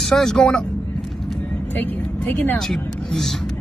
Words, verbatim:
Sun's going up. Take it. Take it now. Cheap.